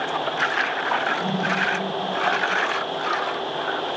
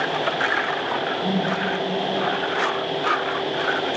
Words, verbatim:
(no speech)